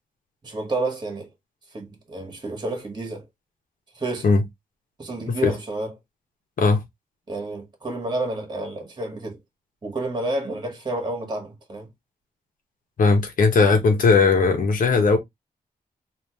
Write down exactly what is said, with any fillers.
مش منطقة بس يعني، في الج- يعني مش في مش هقول لك في الجيزة، في فيصل. مم. فيصل دي كبيرة مش مفيش. صغيرة. اه. يعني كل الملاعب أنا أنا لعبت فيها قبل كده، وكل الملاعب أنا لعبت فيها أول ما اتعملت، فاهم؟ فهمتك، يعني انت كنت مشاهد أوي.